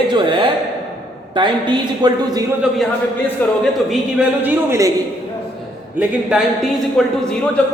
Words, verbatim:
जो है time t is equal to zero जब यहां पे प्लेस करोगे तो v की वैल्यू जीरो मिलेगी, लेकिन time t is equal to zero जब